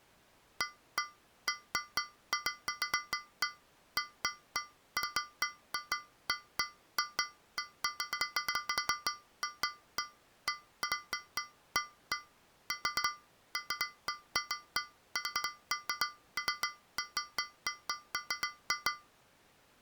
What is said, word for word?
(no speech)